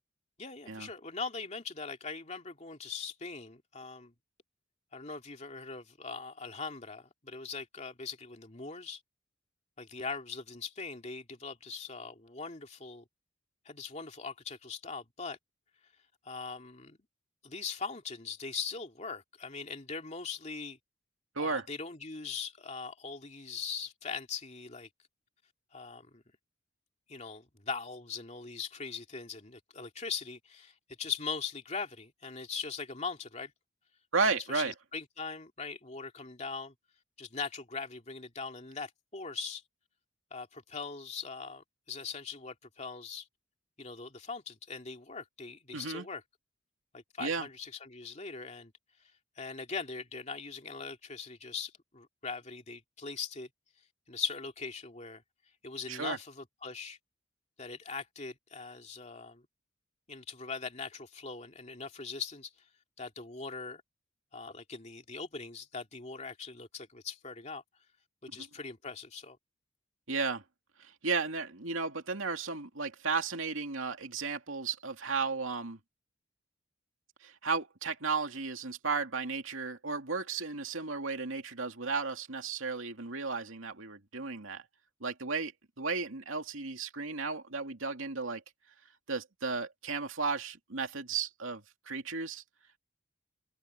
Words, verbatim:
Yeah, yeah, for Yeah. sure. Well, now that you mentioned that, like I remember going to Spain. Um, I don't know if you've ever heard of uh, Alhambra, but it was like uh, basically when the Moors, like the Arabs, lived in Spain. They developed this uh, wonderful, had this wonderful architectural style. But um, these fountains, they still work. I mean, and they're mostly uh, Sure. they don't use uh, all these fancy like um, you know valves and all these crazy things and ec- electricity. It's just mostly gravity, and it's just like a mountain, right? Uh, Right, especially in right. springtime, right? Water coming down, just natural gravity bringing it down, and that force uh, propels uh, is essentially what propels, you know, the, the fountains, and they work. They they still Mhm. work like five Yeah. hundred, six hundred years later, and and again, they're they're not using electricity, just r- gravity. They placed it in a certain location where it was Sure. enough of a push that it acted as um, you know, to provide that natural flow and, and enough resistance that the water, uh, like in the the openings, that the water actually looks like it's spurting out, which is Mhm. pretty impressive. So Yeah. Yeah, and there you know, but then there are some, like, fascinating, uh, examples of how, um how technology is inspired by nature or works in a similar way to nature does without us necessarily even realizing that we were doing that. Like the way the way an L C D screen, now that we dug into like the the camouflage methods of creatures,